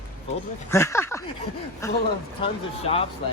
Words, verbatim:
Full, full of tons of shops. Like